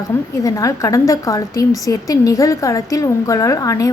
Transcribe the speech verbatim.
இதனால் கடந்த காலத்தையும் சேர்த்து நிகழ்காலத்தில் உங்களால் அனை